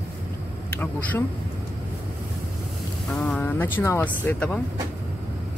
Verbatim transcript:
Агуши. Начинала с этого,